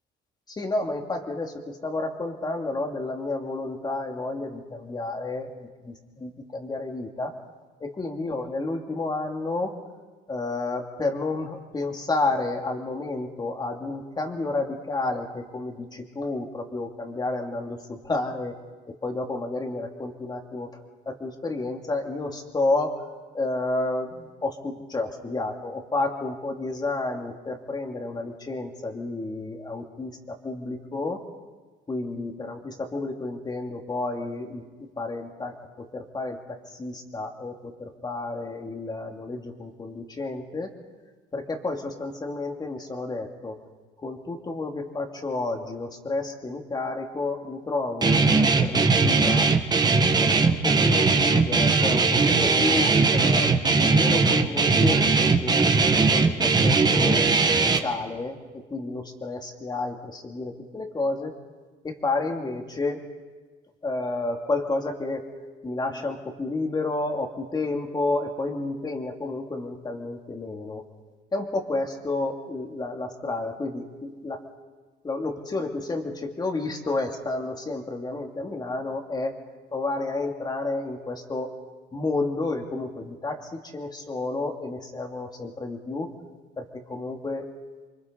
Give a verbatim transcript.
Sì, no, ma infatti adesso ti stavo raccontando, no, della mia volontà e voglia di cambiare, di, di- di cambiare vita e quindi io nell'ultimo anno, eh, per non pensare al momento ad un cambio radicale che, come dici tu, proprio cambiare andando sul mare e poi dopo magari mi racconti un attimo la tua esperienza, io sto eh, ho, stu- cioè, ho studiato, ho fatto un po' di esami per prendere una licenza di autista pubblico, quindi per autista pubblico intendo poi il- il fare il ta- poter fare il taxista o poter fare il noleggio con conducente, perché poi sostanzialmente mi sono detto, con tutto quello che faccio oggi, lo stress che mi carico, mi trovo in mentale e quindi lo stress che hai per seguire tutte le cose e fare invece eh, qualcosa che mi lascia un po' più libero, ho più tempo e poi mi impegna comunque mentalmente meno. È un po' questo la, la strada, quindi la- la- l'opzione più semplice che ho visto è, stando sempre ovviamente a Milano, è provare a entrare in questo mondo e comunque di taxi ce ne sono e ne servono sempre di più perché comunque